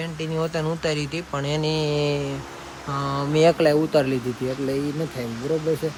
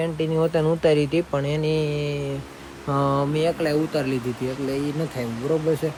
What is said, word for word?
એન્ટીની હોતા ઉતારી હતી પણ એની મેં એકલા ઉતારી લીધી હતી એટલે એ ન થાય બરોબર છે.